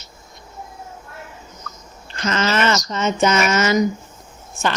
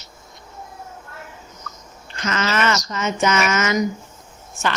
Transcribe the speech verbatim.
ค่ะพระอาจารย์